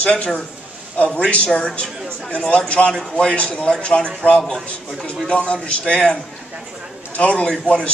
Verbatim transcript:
Center of research in electronic waste and electronic problems, because we don't understand totally what is